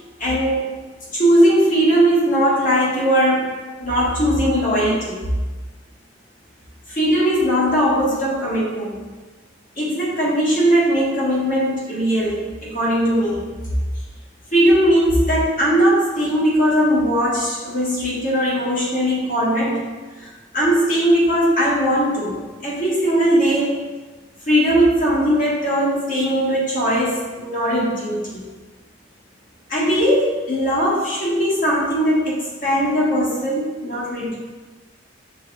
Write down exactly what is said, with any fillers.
And choosing freedom is not like you are not choosing loyalty. Freedom is not the opposite of commitment. It's the condition that makes commitment real, according to me. Freedom means that I'm not staying because I'm watched, restricted, or emotionally cornered. I'm staying because I want to. Every single day, freedom is something that turns staying into a choice, not a duty. I believe love should be something that expands the person, not reduce.